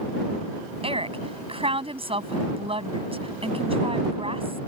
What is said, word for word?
Eric crowned himself with blood root and contrived grass